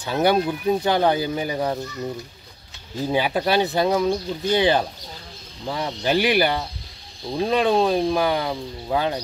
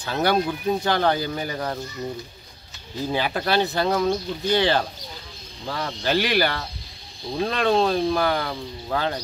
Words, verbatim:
సంఘం గుర్తించాలా ఎమ్మెల్యే గారు, మీరు ఈ నేతకాని సంఘంను గుర్తు చేయాలి. మా గల్లీలో ఉన్నాడు మా వాడ